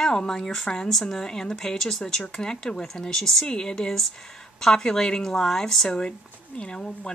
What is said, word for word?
among your friends and the and the pages that you're connected with. And as you see, it is populating live, so it, you know, what